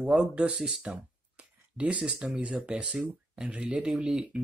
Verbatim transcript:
throughout the system. This system is a passive and relatively